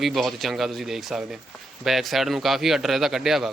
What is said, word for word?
ਵੀ ਬਹੁਤ ਚੰਗਾ ਤੁਸੀਂ ਦੇਖ ਸਕਦੇ ਹੋ। ਬੈਕ ਸਾਈਡ ਨੂੰ ਕਾਫੀ ਆਰਡਰ ਇਹਦਾ ਕੱਢਿਆ ਵਾ।